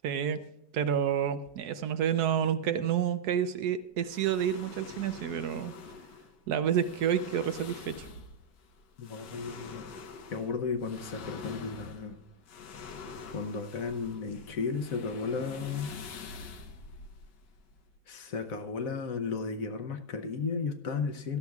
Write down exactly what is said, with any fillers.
Sí, pero eso no sé, no, nunca, nunca he, he- he sido de ir mucho al cine, sí, pero las veces que voy quedo re satisfecho. No, yo, yo me acuerdo que cuando se acaban la- cuando acá en, en Chile se acabó la, se acabó la, lo de llevar mascarilla, yo estaba en el cine.